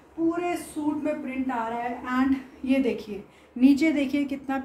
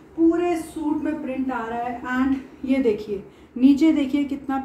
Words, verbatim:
पूरे सूट में प्रिंट आ रहा है। एंड ये देखिए नीचे देखिए कितना